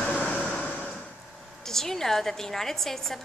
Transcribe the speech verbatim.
Did you know that the United States